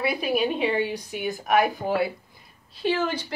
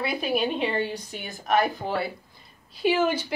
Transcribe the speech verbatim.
Everything in here you see is iFoy. Huge